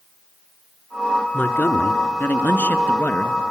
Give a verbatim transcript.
Montgomery, having unshipped the rudder,